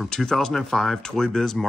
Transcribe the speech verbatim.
From two thousand five, Toy Biz Marketing.